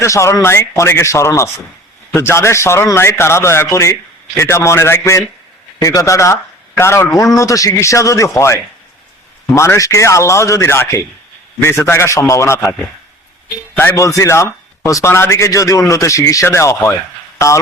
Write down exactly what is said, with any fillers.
স্মরণ নাই, অনেকের স্মরণ আছে। তো যাদের স্মরণ নাই তারা দয়া করে এটা মনে রাখবেন এই কথাটা। কারণ উন্নত চিকিৎসা যদি হয়, মানুষকে আল্লাহ যদি রাখে, বেঁচে থাকার সম্ভাবনা থাকে। তাই বলছিলাম ওসমান হাদিকে যদি উন্নত চিকিৎসা দেওয়া হয় তাহলে